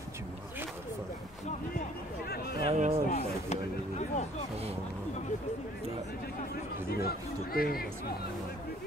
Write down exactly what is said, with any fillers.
아유, 저거. 우리가 또 땡 같습니다.